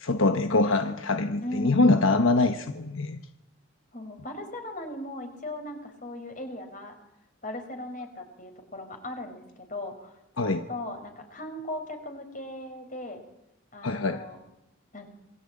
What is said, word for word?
外でご飯食べるっうーて、日本だとあんまないですもんね。そう、バルセロナにも一応なんかそういうエリアが、バルセロネータっていうところがあるんですけど、ちょっはい。となんか観光客向けで、あはいはい。の、なん